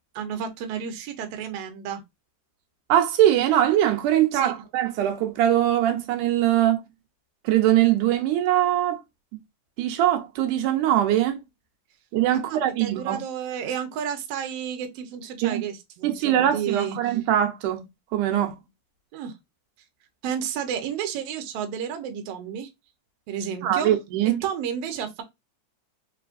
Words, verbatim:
Hanno fatto una riuscita tremenda. Ah sì, eh, no, il mio è ancora Sì, intatto, pensa, l'ho comprato, pensa, nel, credo nel duemiladiciotto diciannove ed è ancora ah, ti è vivo. durato e ancora stai che ti funziona, Sì, cioè che ti sì, sì, funziona, l'elastico è ti... ancora intatto, come no? Ah, pensate, invece io ho delle robe di Tommy, per Ah, esempio, e vedi? Tommy invece ha fatto